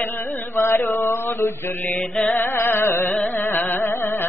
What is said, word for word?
മാരോടു ചൊല്ലിന